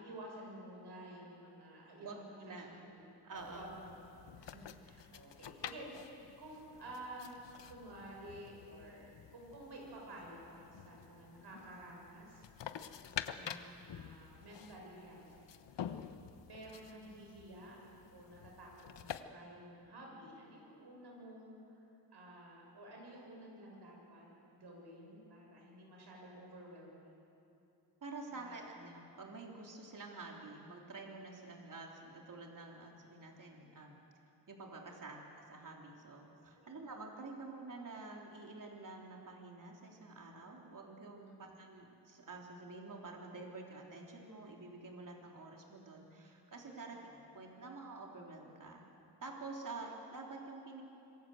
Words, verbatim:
iwasan mo muna yung mga ayaw Wag mo na. Oo. oo. Okey. Sige, kung, ah, kunwari or kung kung may ipapayo ka sa nakakaranas ng, ah, mental health, pero nahihiya o natatakot mag-try ng hobby, ano yung una mong, ah, or ano yung unang lang dapat gawin para hindi masyadong overwhelming Para na sa'kin ano, 'pag may gusto silang hobby, mag-try muna silang, ah, katulad ng, ah, sabihin natin, um, yung pagbabasa as a hobby. So, ano sige. lang, mag-try ka muna ng iilan lang na pahina sa isang araw. 'Wag yung Mm, parang, ah, sasabihin mo para ma-divert yung attention mo, ibibigay mo lahat ng oras mo dun. Kasi darating ang point na ma-o-overwhelm ka. Tapos, ah, dapat yung pini